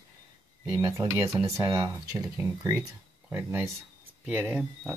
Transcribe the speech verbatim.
the Metal Gear Solid Saga actually looking great. Quite nice spear there.